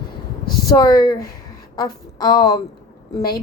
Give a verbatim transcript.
So, I, um, maybe